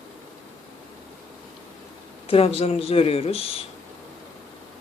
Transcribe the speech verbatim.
Trabzanımızı örüyoruz.